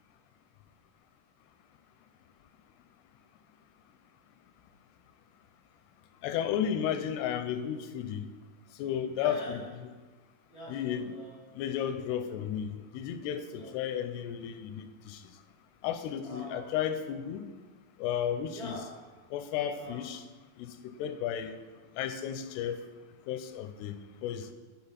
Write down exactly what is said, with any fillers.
I can only imagine I am a good foodie, so that would be a major draw for me. Did you get to try any really unique dishes? Absolutely. I tried fugu, uh, which is puffer fish. It's prepared by licensed chef because of the poison.